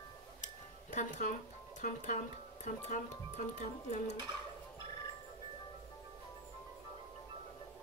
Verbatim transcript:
Tam tam tam tam tam tam tam tam nam nam.